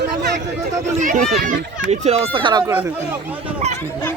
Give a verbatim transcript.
মিষ্টির অবস্থা খারাপ করেছে।